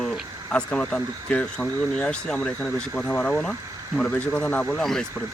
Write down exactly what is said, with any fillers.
আজকে আমরা তান্ত্রিককে সঙ্গে করে নিয়ে আসছি, আমরা এখানে বেশি কথা বাড়াবো না, আমরা বেশি কথা না বলে আমরা স্পটে